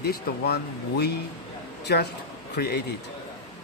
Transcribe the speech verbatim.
This is the one we just created.